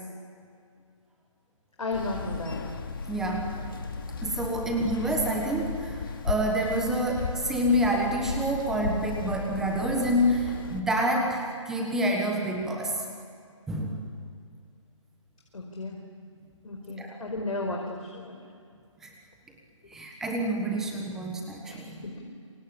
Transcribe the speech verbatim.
I did not know that. Yeah. So in U S, I think uh, there was a same reality show called Big Brothers, and that gave the idea of Big Boss. Okay. Okay. Yeah. I can never watch that show. I think nobody should watch that show.